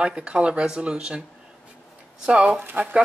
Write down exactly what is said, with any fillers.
like the color resolution. So I've got